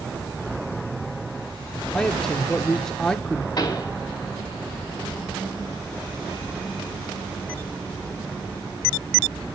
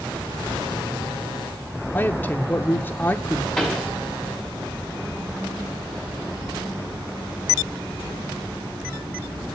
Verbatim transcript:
I have checked what routes I could take.